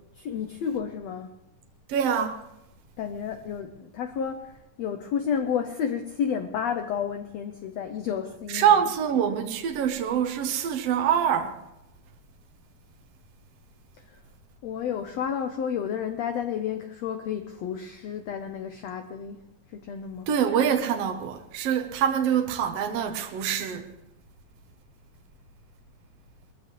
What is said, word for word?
去你去过是吗？对呀、啊。感觉有，他说有出现过四十七点八的高温天气，在一九四一。上次我们去的时候是四十二。我有刷到说有的人待在那边说可以除湿，待在那个沙子里，是真的吗？对，我也看到过，是他们就躺在那除湿。